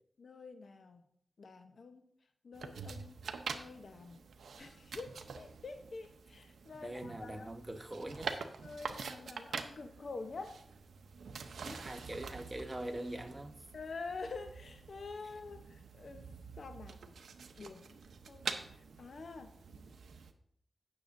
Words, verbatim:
Nơi nào đàn ông, nơi ông, nơi đàn. Nơi nào đàn ông cực khổ nhất? Nơi nào đàn ông cực khổ nhất? Hai chữ, hai chữ thôi, đơn giản lắm. Sao mà được? À